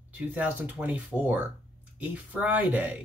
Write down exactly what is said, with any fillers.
two thousand twenty-four, a Friday.